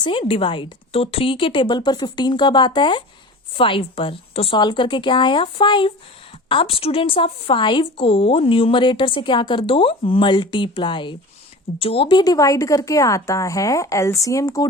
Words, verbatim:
से डिवाइड, तो थ्री के टेबल पर फिफ्टीन कब आता है, फाइव पर, तो सॉल्व करके क्या आया, फाइव। अब स्टूडेंट्स आप फाइव को न्यूमरेटर से क्या कर दो, मल्टीप्लाई। जो भी डिवाइड करके आता है एलसीएम को